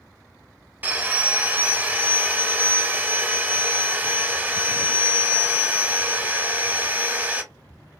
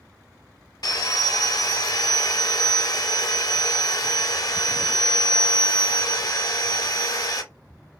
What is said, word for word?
(no speech)